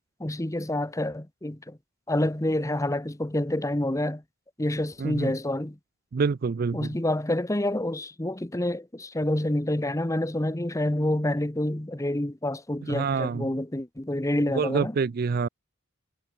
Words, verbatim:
उसी के साथ एक अलग प्लेयर है, हालांकि उसको खेलते टाइम हो गया, यशस्वी जायसवाल। बिल्कुल बिल्कुल उसकी बात करें तो यार उस वो कितने स्ट्रगल से निकल के आया ना। मैंने सुना कि शायद वो पहले कोई रेडी फास्ट फूड किया, हाँ गोलगप्पे की कोई रेडी लगाता था ना। गोलगप्पे की, हाँ